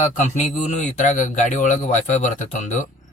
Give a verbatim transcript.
ಕಂಪ್ನಿಗೂ ಇದ್ರಾಗ ಗಾಡಿ ಒಳಗೆ ವೈಫೈ ಬರ್ತೈತೆ ಒಂದು